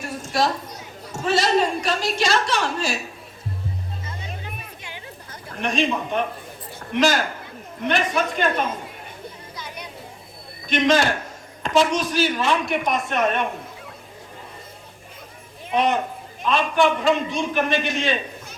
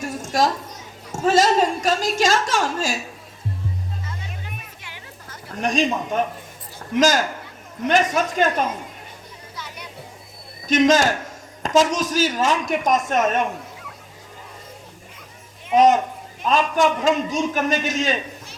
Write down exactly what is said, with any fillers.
का भला लंका में क्या काम है? नहीं माता, मैं मैं सच कहता हूँ कि मैं प्रभु श्री राम के पास से आया हूँ और आपका भ्रम दूर करने के लिए